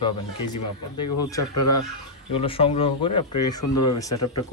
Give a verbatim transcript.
পাবেন কেজি মাপা। থেকে হচ্ছে আপনারা এগুলো সংগ্রহ করে আপনি সুন্দরভাবে সেট আপটা